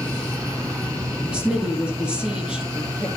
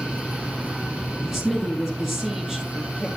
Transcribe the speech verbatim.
Smithy was besieged for